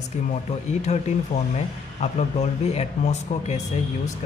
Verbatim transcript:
इसकी मोटो ई thirteen phone में आप लोग डॉल्बी एटमॉस को कैसे यूज़